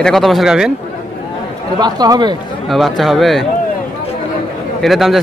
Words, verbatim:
এটা কত বছর গাভীন? বাচ্চা হবে, বাচ্চা হবে। এটার দাম